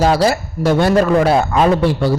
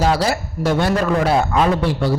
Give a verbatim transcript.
இந்த வேந்தர்களோட ஆளுமை பகுதி